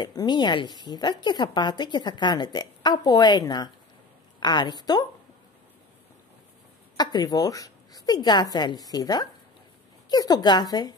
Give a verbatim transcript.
μία αλυσίδα και θα πάτε και θα κάνετε από ένα άριχτο ακριβώς στην κάθε αλυσίδα και στον κάθε